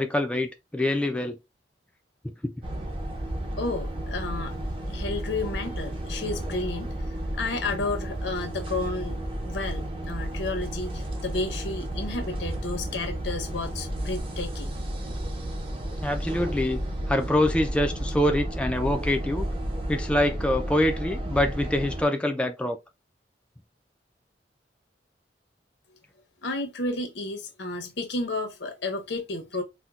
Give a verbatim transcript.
Michael White really well. Oh, uh, Hilary Mantel, she is brilliant. I adore uh, the Cornwell uh, trilogy. The way she inhabited those characters was breathtaking. Absolutely. Her prose is just so rich and evocative. It's like uh, poetry but with a historical backdrop. Uh, it really is. Uh, speaking of evocative